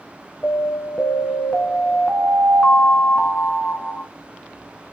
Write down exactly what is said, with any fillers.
(no speech)